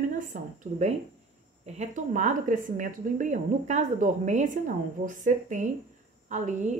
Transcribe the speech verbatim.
germinação, tudo bem? É retomado o crescimento do embrião. No caso da dormência, não. Você tem ali